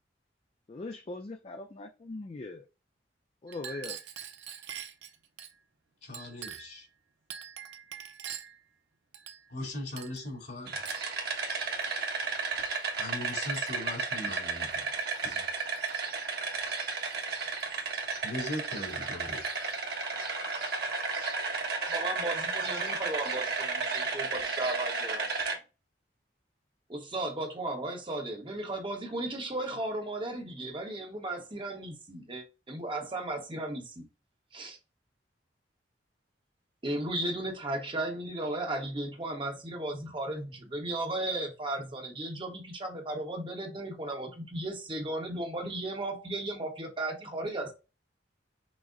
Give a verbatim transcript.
داداش بازی خراب نکن دیگه. برو بیا. چالش روشن چالش نمیخواد. امیرحسین صحبت کن. رزرو کردی کنید با من بازی کنید نمیخواد با من بازی کنید تو بازی شهروند استاد با تو هم های صادق نمیخوای بازی کنی که شوی خار و مادری دیگه. ولی امرو مسیرم نیستی، امرو اصلا مسیرم نیستی. امرو یه دونه تکرای میدید آقای علی بیتو هم مسیر بازی خارج میشه. ببین آقای فرزانه یه جا میپیچم به پروات ولت نمیکنم و تو تو یه سگانه دنبال یه مافیا یه مافیا قطعی خارج است.